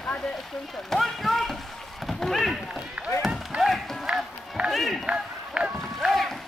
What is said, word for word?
Ah, der ist schon schon.